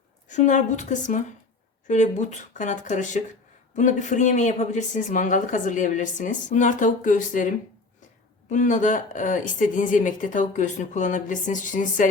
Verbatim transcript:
Şunlar but kısmı. Şöyle but kanat karışık. Bununla bir fırın yemeği yapabilirsiniz. Mangallık hazırlayabilirsiniz. Bunlar tavuk göğüslerim. Bununla da e, istediğiniz yemekte tavuk göğsünü kullanabilirsiniz. Şinisel